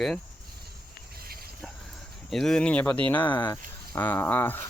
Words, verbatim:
இது நீங்கள் பார்த்தீங்கன்னா